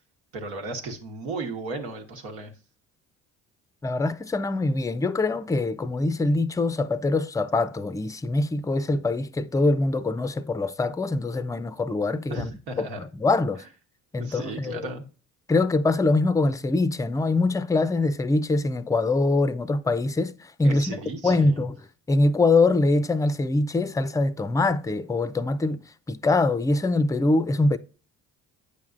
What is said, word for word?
pero la verdad es que es muy bueno el pozole. La verdad es que suena muy bien. Yo creo que, como dice el dicho, zapatero a su zapato. Y si México es el país que todo el mundo conoce por los tacos, entonces no hay mejor lugar que ir a México para probarlos. Sí, Entonces, claro. creo que pasa lo mismo con el ceviche, ¿no? Hay muchas clases de ceviches en Ecuador, en otros países. El Inclusive te ceviche. cuento, en Ecuador le echan al ceviche salsa de tomate o el tomate picado. Y eso en el Perú es un